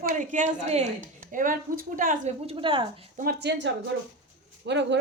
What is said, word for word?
পরে কে আসবে? এবার পুচকুটা আসবে। পুচকুটা তোমার চেঞ্জ হবে, ঘোরো ঘোরো ঘোরো।